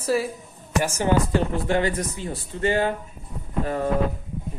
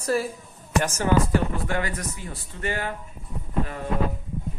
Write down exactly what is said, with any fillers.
Já jsem vás chtěl pozdravit ze svého studia.